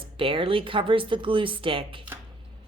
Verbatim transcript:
just barely covers the glue stick,